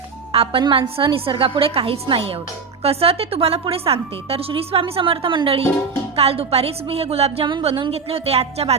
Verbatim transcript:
आपण माणसं निसर्गापुढे काहीच नाही आहोत. कसं ते तुम्हाला पुढे सांगते. तर श्री स्वामी समर्थ मंडळी, काल दुपारीच मी हे गुलाबजामुन बनवून घेतले होते. आजच्या